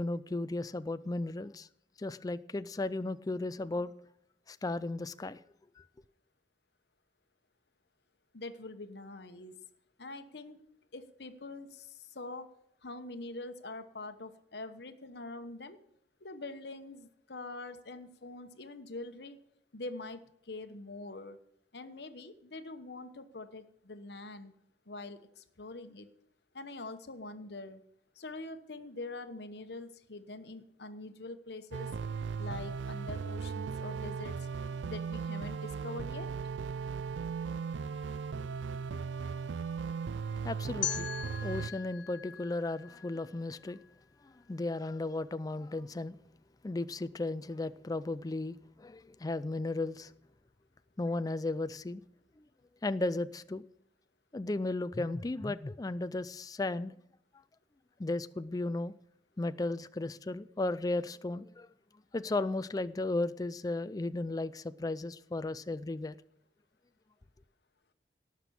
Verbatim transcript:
you know curious about minerals, just like kids are you know curious about star in the sky. That will be nice. And I think if people saw how minerals are part of everything around them, the buildings, cars, and phones, even jewelry, they might care more. And maybe they do want to protect the land while exploring it. And I also wonder, so do you think there are minerals hidden in unusual places like under oceans or deserts that we haven't discovered yet? Absolutely. Ocean in particular are full of mystery. They are underwater mountains and deep sea trenches that probably have minerals no one has ever seen. And deserts too. They may look empty, but under the sand, there could be, you know, metals, crystal, or rare stone. It's almost like the earth is uh, hidden like surprises for us everywhere.